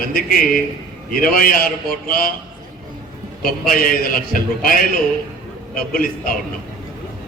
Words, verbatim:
మందికి ఇరవై ఆరు కోట్ల తొంభై ఐదు లక్షల రూపాయలు డబ్బులు ఇస్తా ఉన్నాం.